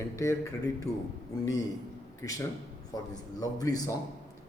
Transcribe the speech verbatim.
Entire credit to Unni Krishnan for this lovely song.